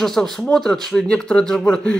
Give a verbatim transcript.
смотрят, что некоторые даже говорят: